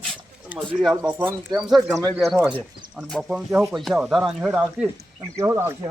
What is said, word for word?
મજૂરી હાલ બફોરનું ટાઈમ છે, ગમે બેઠો હશે અને બફોરનું કેવું પૈસા વધારાની હેડ આવતી એમ કેવો આવશે.